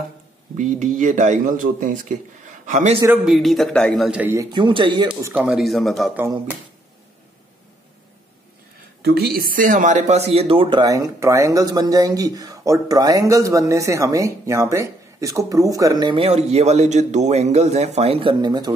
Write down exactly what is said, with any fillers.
B D ये diagonals होते हैं इसके, हमें सिर्फ बी डी तक डायगोनल चाहिए। क्यों चाहिए उसका मैं रीजन बताता हूं अभी। क्योंकि इससे हमारे पास ये दो ट्रायंगल्स बन जाएंगी और ट्रायंगल्स बनने से हमें यहां पे इसको प्रूव करने में और ये वाले जो दो एंगल्स हैं फाइंड करने में थोड़ी